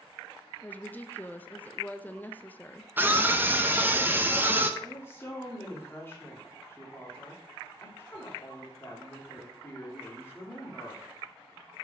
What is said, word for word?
As ridiculous as it was unnecessary. I had so many freshman exes offer. I kinda all of them with their queer ways, remember?